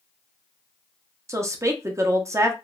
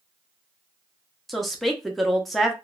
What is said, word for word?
So spake the good old Savage.